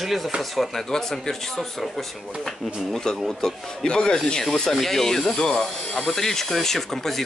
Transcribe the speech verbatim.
Железофосфатная, двадцать ампер часов, сорок восемь вольт. Угу, вот так, вот так. И да, багажничек вы сами делали, и, да? Да, а батареечка вообще в композиции.